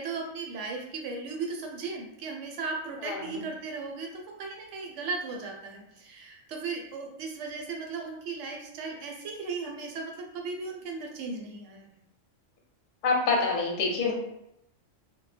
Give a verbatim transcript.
तो अपनी लाइफ की वैल्यू भी तो समझें कि हमेशा आप प्रोटेक्ट ही हाँ, करते रहोगे तो वो कहीं न कहीं गलत हो जाता है। तो फिर ओ इस वजह से मतलब उनकी लाइफ़स्टाइल ऐसी ही रही हमेशा, मतलब कभी भी उनके अंदर चेंज नहीं आया। अब पता नहीं देखिए